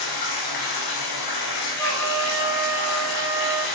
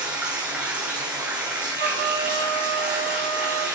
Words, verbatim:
(no speech)